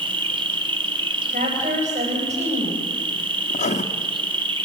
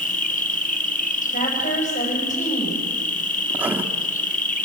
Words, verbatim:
Chapter seventeen.